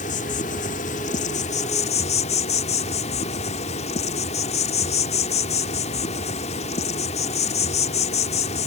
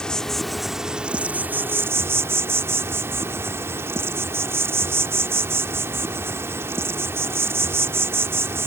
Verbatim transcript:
(no speech)